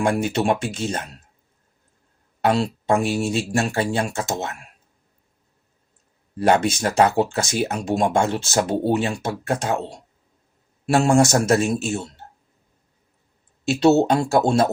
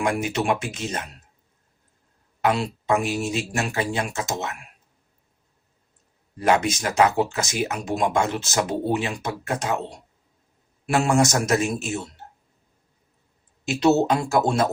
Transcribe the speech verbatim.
man nito mapigilan ang panginginig ng kanyang katawan. Labis na takot kasi ang bumabalot sa buo niyang pagkatao ng mga sandaling iyon. Ito ang kauna